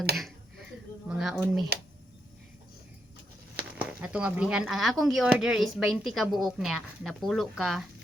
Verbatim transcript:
mga on mi. Atong ablihan ang akong gi-order is twenty ka buok niya, napulo ka